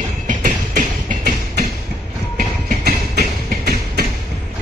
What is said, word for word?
(no speech)